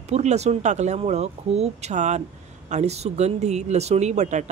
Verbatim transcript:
भरपूर लसूण टाकल्यामुळं खूप छान आणि सुगंधी लसुणी बटाटा